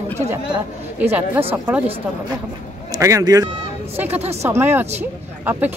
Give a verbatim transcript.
यात्रा ये यात्रा सफल निश्चित भाव हम आज्ञा से कथा समय अच्छी अपेक्षा